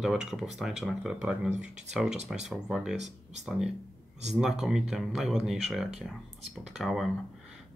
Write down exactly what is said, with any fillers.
Pudełeczko powstańcze, na które pragnę zwrócić cały czas Państwa uwagę, jest w stanie znakomitym, najładniejsze jakie spotkałem.